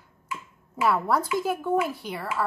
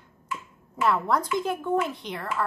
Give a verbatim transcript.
Now, once we get going here, our